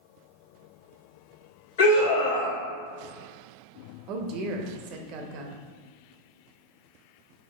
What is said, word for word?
Oh dear, said Gub Gub.